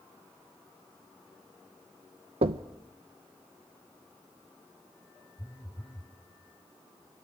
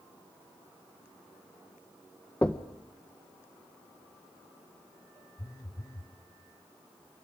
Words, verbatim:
(no speech)